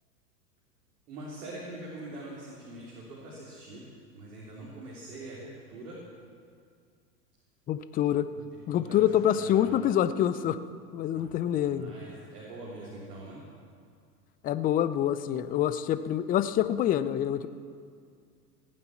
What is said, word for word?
Uma série que me recomendaram recentemente, que eu tô pra assistir, mas ainda não comecei, é Ruptura. Ruptura. E Ruptura, eu tô pra assistir o último episódio que lançou, mas eu não terminei ainda. é, é boa mesmo então, né? É boa, é boa, assim. Eu assisti, a prim... eu assisti acompanhando, eu, geralmente